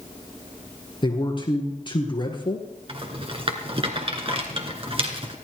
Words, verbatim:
They were too, too dreadful.